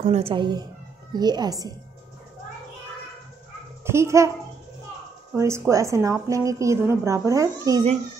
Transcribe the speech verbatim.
होना चाहिए, ये ऐसे, ठीक है। और इसको ऐसे नाप लेंगे कि ये दोनों बराबर है चीज़ें।